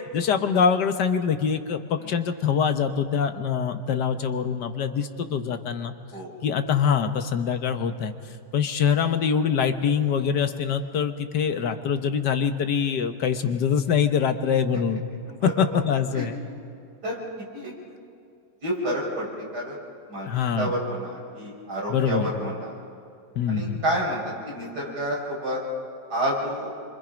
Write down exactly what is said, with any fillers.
जसे आपण गावाकडे सांगितलं, की एक पक्ष्यांचा थवा जातो त्या अ, तलावाच्या वरून आपल्याला दिसतो तो जाताना, हो. की आता हां, आता संध्याकाळ होत आहे. पण शहरामध्ये एवढी लाइटिंग वगैरे असते ना, तर तिथे रात्र जरी झाली तरी काही समजतच नाही ते रात्र आहे म्हणून. असं आहे. तर किती एक जे फरक पडते, कारण हां, मानसिकतावर म्हणा की बरोबर आहे. आरोग्यावर म्हणा, हं, आणि हं. काय म्हणतात की निसर्गासोबत हा जो